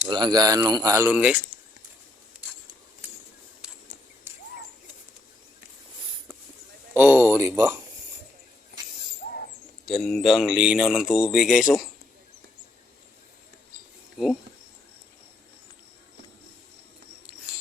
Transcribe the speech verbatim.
Wala ganong alon guys. Oh, di ba? Gandang linaw ng tubig guys, oh. Oh.